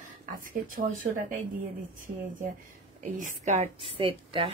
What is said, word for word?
আজকে ছয়শো টাকায় দিয়ে দিচ্ছি এই যে এই স্কার্ট সেটটা।